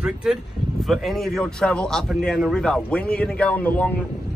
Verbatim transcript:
restricted for any of your travel up and down the river. When you're going to go on the long